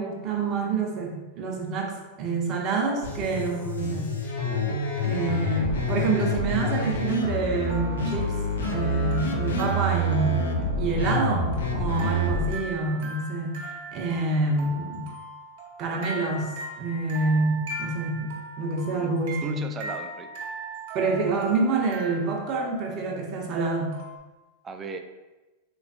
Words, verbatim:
Me gustan más los, los snacks eh, salados que los dulces. Eh, por ejemplo, si me das a elegir entre chips eh, de papa y, y helado, o algo así, o no sé, eh, caramelos, eh, no sé, lo que sea algo dulce. ¿Dulce o salado, Rick? Prefiero, mismo en el popcorn, prefiero que sea salado. A ver.